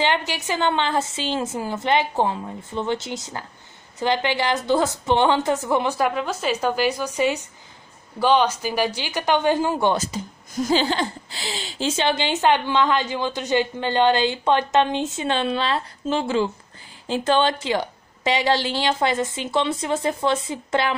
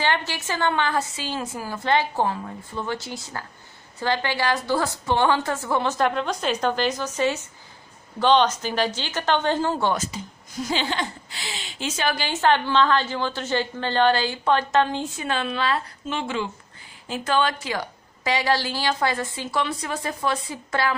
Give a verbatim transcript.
Ah, por que que você não amarra assim, assim? Eu falei, ah, como? Ele falou, vou te ensinar. Você vai pegar as duas pontas, vou mostrar pra vocês. Talvez vocês gostem da dica, talvez não gostem. E se alguém sabe amarrar de um outro jeito melhor aí, pode estar me ensinando lá no grupo. Então aqui, ó, pega a linha, faz assim, como se você fosse pra